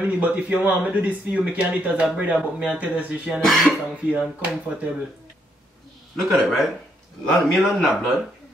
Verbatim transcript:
But if you want me to do this for you, I can do it as a brother, but me and tell her she and I feel uncomfortable. Look at it, right? Me and not blood.